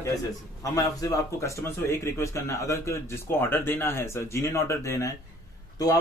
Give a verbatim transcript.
yes yes हम आपसे आपको कस्टमर से एक रिक्वेस्ट करना है, अगर जिसको ऑर्डर देना है सर, जीनियन ऑर्डर देना है, तो आप